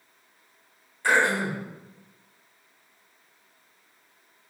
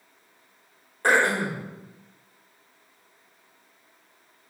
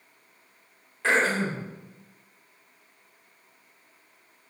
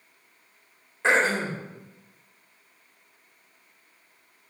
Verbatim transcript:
(no speech)